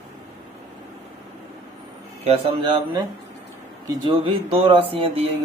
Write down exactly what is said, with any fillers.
क्या समझा आपने कि जो भी दो राशियां दी